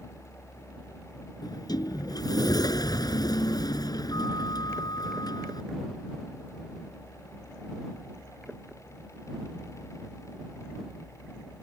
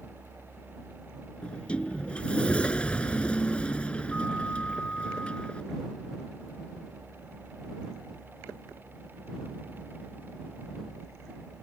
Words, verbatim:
(no speech)